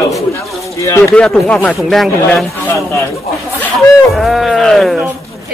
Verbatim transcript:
เบียร์ถุงออกหน่อยถุงแดงถุงแดงเออ